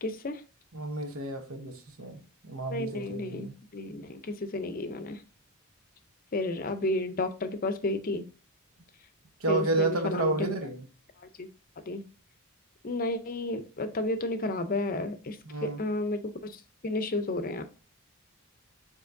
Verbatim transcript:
किससे? मम्मी से या फिर किसी से, नहीं मामी से नहीं नहीं, कहीं? नहीं नहीं, किसी से नहीं गई मैंने। फिर अभी डॉक्टर के पास गई थी। क्या फिर हो गया, उसने ज्यादा तबीयत खराब हो फटाफट गई तेरी? चार चीज बता दी। नहीं, तबीयत तो नहीं खराब है इसके, अ, हाँ। मेरे को कुछ स्किन इश्यूज हो रहे हैं।